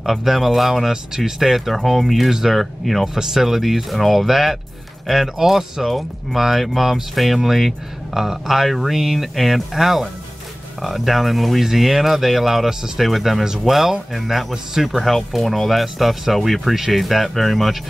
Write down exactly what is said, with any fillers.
of them allowing us to stay at their home, use their, you know, facilities and all that. And also my mom's family, uh, Irene and Alan, uh, down in Louisiana, they allowed us to stay with them as well, and that was super helpful and all that stuff, so we appreciate that very much.